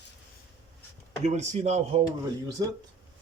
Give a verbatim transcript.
You will see now how we will use it.